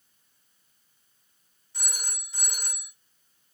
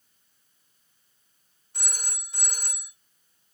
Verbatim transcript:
(no speech)